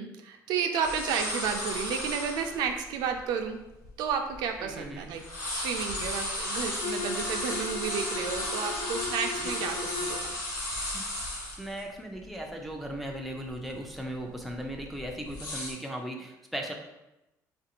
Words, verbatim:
तो ये तो आपने चाय की बात बोली, लेकिन अगर मैं स्नैक्स की बात करूँ, तो आपको क्या हुँ, हुँ, पसंद है? हुँ। लाइक स्ट्रीमिंग के वक़्त घर मतलब जैसे घर में मूवी देख रहे हो, तो आपको स्नैक्स में क्या पसंद होगा? स्नैक्स में देखिए ऐसा जो घर में अवेलेबल हो जाए उस समय वो पसंद है। मेरी कोई ऐसी कोई पसंद नहीं है कि हाँ भाई स्पेशल